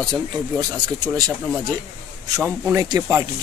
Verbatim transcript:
আছেন তো ভিউয়ার্স আজকে চলে এসে আপনার মাঝে সম্পূর্ণ একটি পার্টি